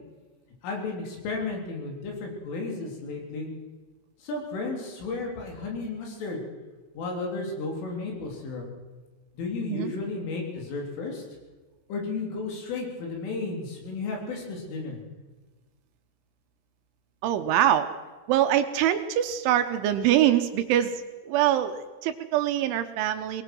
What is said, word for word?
I've been experimenting with different glazes lately. Some friends swear by honey and mustard, while others go for maple syrup. Do you Mhm. usually make dessert first? Or do you go straight for the mains when you have Christmas dinner? Oh, wow. Well, I tend to start with the mains because, well, typically in our family,